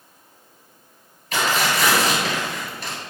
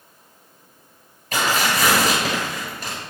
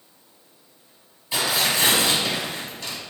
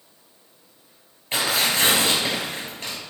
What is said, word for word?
(no speech)